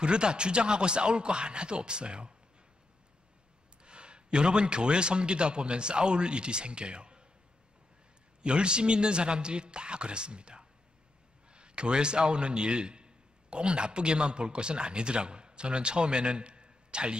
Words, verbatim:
그러다 주장하고 싸울 거 하나도 없어요. 여러분 교회 섬기다 보면 싸울 일이 생겨요. 열심히 있는 사람들이 다 그렇습니다. 교회 싸우는 일 꼭 나쁘게만 볼 것은 아니더라고요. 저는 처음에는 잘